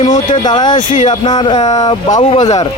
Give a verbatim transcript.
এই মুহূর্তে দাঁড়ায় আছি আপনার বাবুবাজার।